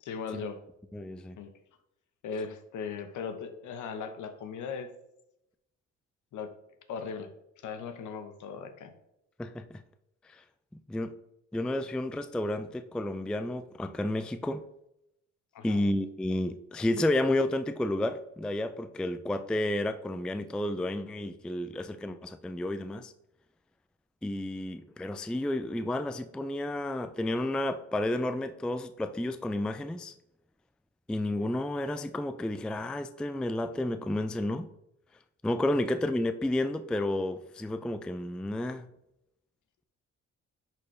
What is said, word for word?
Sí, igual Sí, yo. creo que sí. Ok. Este, pero te- ajá, la, la comida es lo horrible. O sea, es lo que no me ha gustado de acá. Yo, yo una vez fui a un restaurante colombiano acá en México Ajá. y, y sí se veía muy auténtico el lugar de allá porque el cuate era colombiano y todo el dueño y que el- es el que nos atendió y demás. Y, pero sí, yo i- igual así ponía, tenían una pared enorme todos sus platillos con imágenes y ninguno era así como que dijera, ah, este me late, me convence, ¿no? No me acuerdo ni qué terminé pidiendo, pero sí fue como que, "Nah".